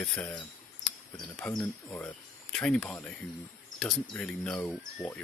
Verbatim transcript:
with, uh, with an opponent or a training partner who doesn't really know what you're